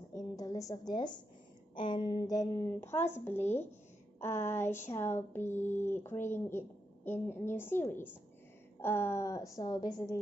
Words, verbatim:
in the list of this, and then possibly I shall be creating it in a new series. Uh, so basically